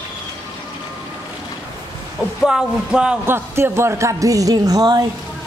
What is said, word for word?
Upa upa kok bor ka building hoy